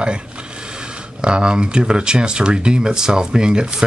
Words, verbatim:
um, give it a chance to redeem itself, being it